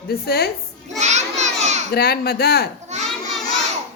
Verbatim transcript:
This is grandmother. Grandmother.